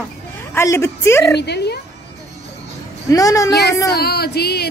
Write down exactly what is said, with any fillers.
اللي بتطير الميداليه. نو نو نو نو